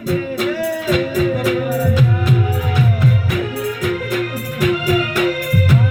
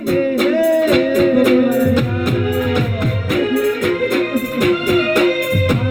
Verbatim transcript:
(no speech)